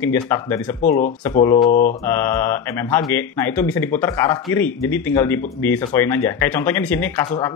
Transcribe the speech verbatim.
mungkin dia start dari sepuluh, sepuluh uh, mmHg. Nah, itu bisa diputar ke arah kiri. Jadi tinggal disesuaiin aja. Kayak contohnya di sini kasus aku